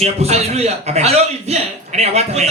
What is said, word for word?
Alléluia. Alors il vient.